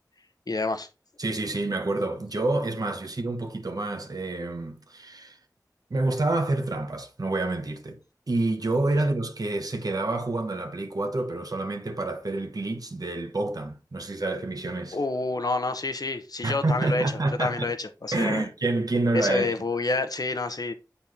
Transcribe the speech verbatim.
y demás. Sí, sí, sí, me acuerdo. Yo, es más, yo he sido un poquito más. eh, Me gustaba hacer trampas, no voy a mentirte. Y yo era de los que se quedaba jugando en la Play cuatro, pero solamente para hacer el glitch del Bogdan. No sé si sabes qué misión es. Uh, no, no, sí, sí, sí, yo también lo he hecho, yo también lo he hecho. O sea, ¿Quién, quién no lo ha ese de hecho? buguear, sí, no, sí.